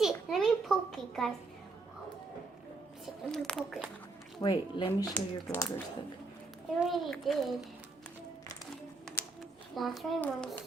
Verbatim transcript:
See, let me poke it, guys. See, let me poke it. Wait, let me show your blogger stick. I already did. That's my mom's